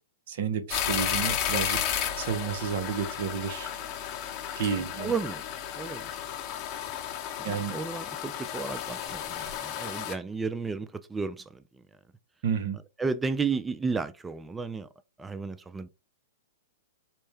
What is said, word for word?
Senin de psikolojini birazcık savunmasız hâle getirebilir diyelim. Olabilir, olabilir. Yani Yani onu ben çok kötü olarak bakmıyorum yani. Evet, yani yarım yarım katılıyorum sana diyeyim yani. Hı hı. Evet, denge i i illaki olmalı. Hani hayvan etrafında